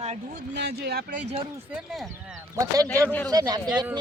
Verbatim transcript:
કાઢવું જ ના જોઈએ, આપણે જરૂર છે ને, બધાને જરૂર છે ને.